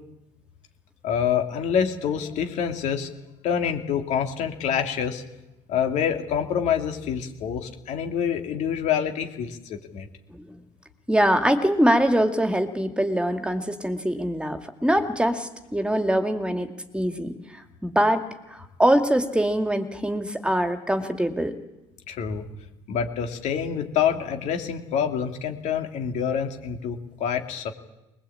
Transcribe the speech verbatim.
Uh, unless those differences turn into constant clashes uh, where compromises feels forced and indivi- individuality feels threatened. Yeah, I think marriage also help people learn consistency in love. Not just, you know, loving when it's easy, but also staying when things are comfortable. True, but uh, staying without addressing problems can turn endurance into quiet suffering.